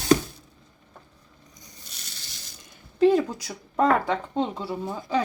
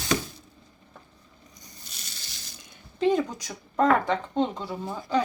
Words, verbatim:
Bir buçuk bardak bulgurumu